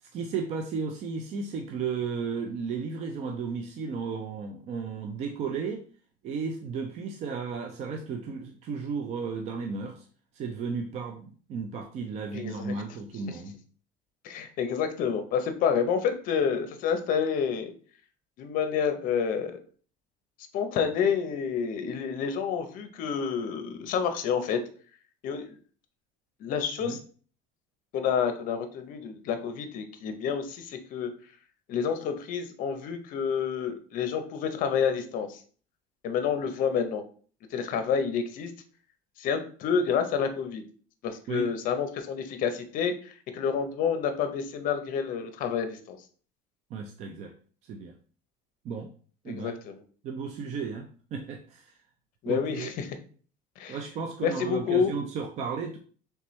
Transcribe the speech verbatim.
Ce qui s'est passé aussi ici, c'est que le- les livraisons à domicile ont, ont décollé et depuis, ça, ça reste tou- toujours euh, dans les mœurs. C'est devenu par, une partie de la vie normale Exact. pour tout le monde. Exactement. Bah, c'est pareil. Bah, en fait, euh, ça s'est installé d'une manière euh, spontanée et, et les les gens ont vu que ça marchait en fait. Et euh, la Ouais. chose qu'on a, qu'on a retenue de, de la Covid et qui est bien aussi, c'est que les entreprises ont vu que les gens pouvaient travailler à distance. Et maintenant, on le voit maintenant. Le télétravail, il existe. C'est un peu grâce à la Covid. Parce que Oui. ça a montré son efficacité et que le rendement n'a pas baissé malgré le, le travail à distance. Ouais, c'est exact. C'est bien. Bon, eh ben, Exactement. de beaux sujets, hein? Mais Ok. oui. Moi, je pense qu'on Merci aura l'occasion beaucoup. de se reparler.